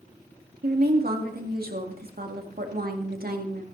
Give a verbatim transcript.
He remained longer than usual with his bottle of port wine in the dining room,